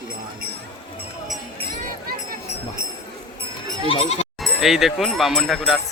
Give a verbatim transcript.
এই দেখুন বামন ঠাকুর আসছে।